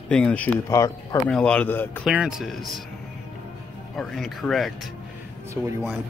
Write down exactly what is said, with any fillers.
Being in the shoe department, a lot of the clearances are incorrect. So what you want